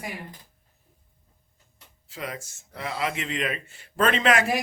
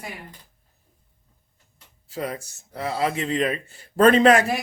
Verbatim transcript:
Facts. Uh, I'll give you that. Bernie Mac.